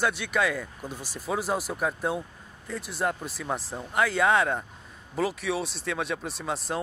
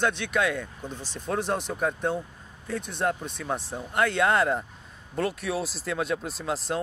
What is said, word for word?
A dica é, quando você for usar o seu cartão, tente usar a aproximação. A Yara bloqueou o sistema de aproximação